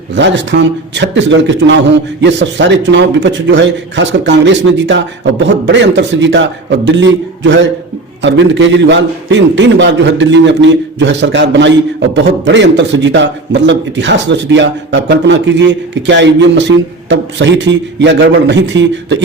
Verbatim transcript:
राजस्थान, छत्तीसगढ़ के चुनाव हों, ये सब सारे चुनाव विपक्ष जो है खासकर कांग्रेस ने जीता और बहुत बड़े अंतर से जीता। और दिल्ली जो है अरविंद केजरीवाल तीन तीन बार जो है दिल्ली में अपनी जो है सरकार बनाई और बहुत बड़े अंतर से जीता, मतलब इतिहास रच दिया। तो आप कल्पना कीजिए कि क्या ईवीएम मशीन तब सही थी या गड़बड़ नहीं थी। तो